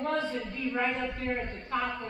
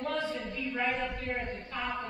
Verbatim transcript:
Husband be right up there at the top of